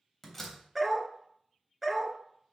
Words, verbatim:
(no speech)